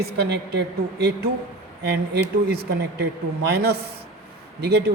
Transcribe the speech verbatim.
is connected to A two and A two is connected to minus negative